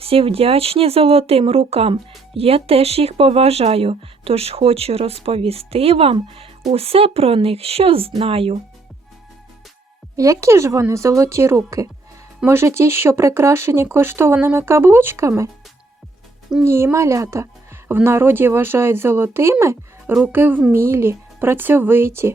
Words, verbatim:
Всі вдячні золотим рукам, я теж їх поважаю, тож хочу розповісти вам усе про них, що знаю. Які ж вони, золоті руки? Може, ті, що прикрашені коштовними каблучками? Ні, малята. В народі вважають золотими руки вмілі, працьовиті,